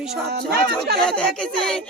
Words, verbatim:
সবসময় চোখে দেখেছি